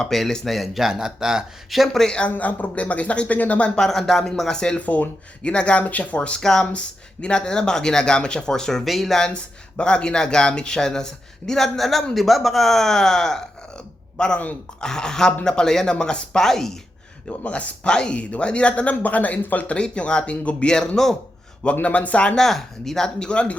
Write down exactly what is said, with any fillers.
papeles na yan dyan. At uh, syempre, ang, ang problema guys, nakita nyo naman parang ang daming mga cellphone, ginagamit siya for scams, hindi natin alam, baka ginagamit siya for surveillance, baka ginagamit siya, na, hindi natin alam, di ba, baka parang hub na pala yan ng mga spy, di ba, mga spy, di ba, hindi natin alam, baka na-infiltrate yung ating gobyerno. Wag naman sana, hindi natin, hindi ko alam, hindi